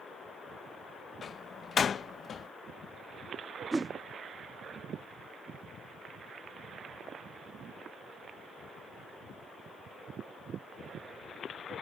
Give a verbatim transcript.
(no speech)